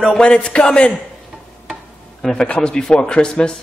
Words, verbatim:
know when it's coming. And if it comes before Christmas,